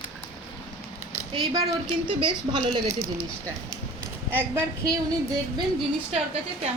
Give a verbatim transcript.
এইবার ওর কিন্তু বেশ ভালো লেগেছে জিনিসটা। একবার খেয়ে উনি দেখবেন জিনিসটা ওর কাছে কেমন